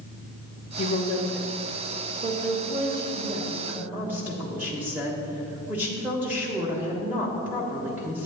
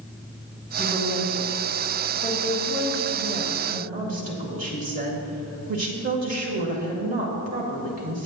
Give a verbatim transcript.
He remembered that there was yet an obstacle, she said, which she felt assured I had not properly considered.